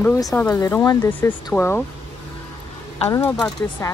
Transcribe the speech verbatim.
Remember we saw the little one? This is twelve. I don't know about this